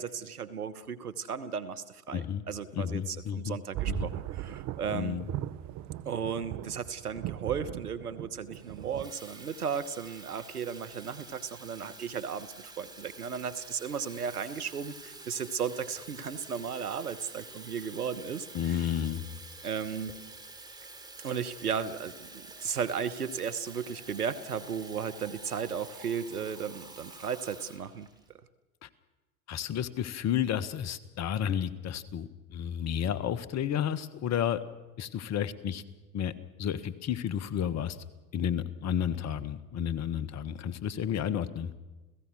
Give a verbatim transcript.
setzt du dich halt morgen früh kurz ran und dann machst du frei. Mhm. Also quasi Mhm. jetzt vom Mhm. Sonntag gesprochen. Ähm, Mhm. und das hat sich dann gehäuft und irgendwann wurde es halt nicht nur morgens, sondern mittags. Dann, ah, okay, dann mache ich halt nachmittags noch und dann gehe ich halt abends mit Freunden weg. Ne? Und dann hat sich das immer so mehr reingeschoben, bis jetzt Sonntag so ein ganz normaler Arbeitstag von mir geworden ist. Mhm. Ähm, und ich, ja, das halt eigentlich jetzt erst so wirklich bemerkt habe, wo, wo halt dann die Zeit auch fehlt, äh, dann, dann Freizeit zu machen. Hast du das Gefühl, dass es daran liegt, dass du mehr Aufträge hast oder bist du vielleicht nicht mehr so effektiv, wie du früher warst in den anderen Tagen, an den anderen Tagen? Kannst du das irgendwie einordnen?